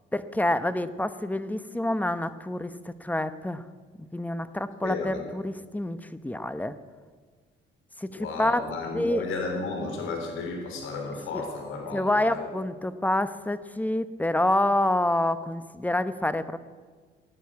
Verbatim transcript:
Perché, vabbè, il posto è bellissimo, ma è una tourist trap, quindi è una trappola per Vero? turisti micidiale. Se ci Wow, dai, non vedo passi, l'idea del mondo, cioè beh, ci devi passare per se, forza, se però, vuoi perché... appunto passaci, però considera di fare proprio